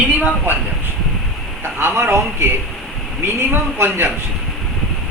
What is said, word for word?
Minimum consumption. তা আমার অঙ্কে মিনিমাম কনজাম্পশন